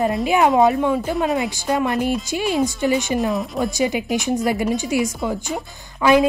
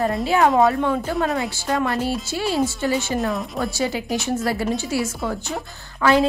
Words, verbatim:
అండి ఆ wall mount మనం ఎక్స్ట్రా మనీ ఇచ్చి ఇన్స్టాలేషన్ వచ్చే టెక్నీషియన్స్ దగ్గర నుంచి తీసుకోవచ్చు. ఆయన